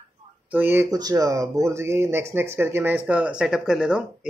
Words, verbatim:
तो ये कुछ बोल रही है, नेक्स्ट नेक्स्ट करके मैं इसका सेटअप कर लेता हूँ।